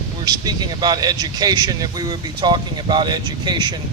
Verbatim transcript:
we're speaking about education, if we would be talking about education